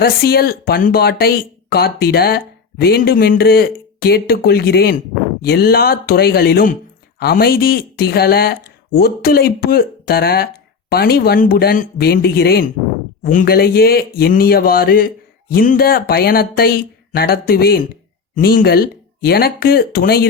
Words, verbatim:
அரசியல் பண்பாட்டை காத்திட வேண்டுமென்று கேட்டுக்கொள்கிறேன். எல்லா துறைகளிலும் அமைதி திகழ ஒத்துழைப்பு தர பணிவன்புடன் வேண்டுகிறேன். உங்களையே எண்ணியவாறு இந்த பயணத்தை நடத்துவேன். நீங்கள் எனக்கு துணை